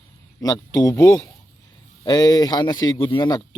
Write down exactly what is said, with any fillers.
nagtubo. Eh hana sigud nga nagtubo